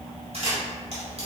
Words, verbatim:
(no speech)